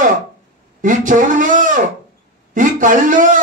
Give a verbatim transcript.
ఈ చెవులు, ఈ కళ్ళు